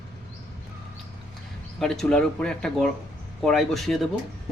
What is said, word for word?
এবারে চুলার উপরে একটা কড়াই বসিয়ে দেব।